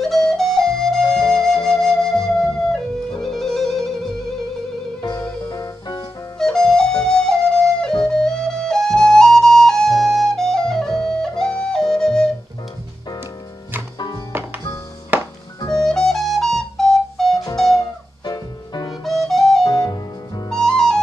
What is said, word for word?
(no speech)